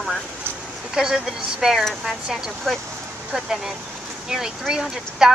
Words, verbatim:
because of the despair that Santa put put them in. Nearly three hundred thousand